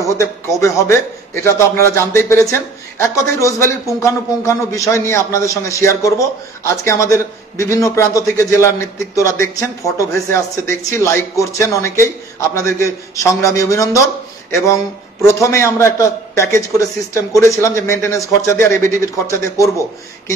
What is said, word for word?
হতে কবে হবে এটা তো আপনারা জানতেই পেরেছেন। এক কথায় রোজভ্যালির পুঙ্খানুপুঙ্খানু বিষয় নিয়ে আপনাদের সঙ্গে শেয়ার করব। আজকে আমাদের বিভিন্ন প্রান্ত থেকে জেলার নেতৃত্বরা দেখছেন, ফটো ভেসে আসছে দেখছি, লাইক করছেন অনেকেই, আপনাদেরকে সংগ্রামী অভিনন্দন। এবং প্রথমে আমরা একটা প্যাকেজ করে সিস্টেম করেছিলাম যে মেনটেন্যান্স খরচা দিয়ে আর এবিডিবির খরচা দিয়ে করবো।